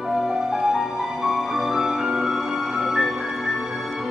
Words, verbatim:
(no speech)